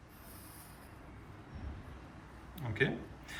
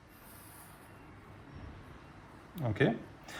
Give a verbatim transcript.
Okay.